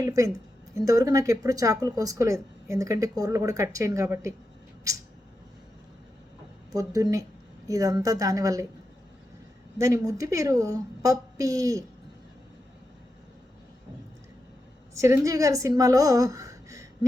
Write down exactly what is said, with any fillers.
వెళ్ళిపోయింది. ఇంతవరకు నాకు ఎప్పుడు చాకులు కోసుకోలేదు, ఎందుకంటే కూరలు కూడా కట్ చేయను కాబట్టి. పొద్దున్నే ఇదంతా దానివల్లే. దాని ముద్దు పేరు పప్పి. చిరంజీవి గారి సినిమాలో